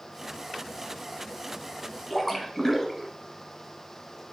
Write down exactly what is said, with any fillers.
(no speech)